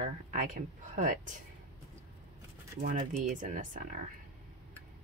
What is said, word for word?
I can put one of these in the center.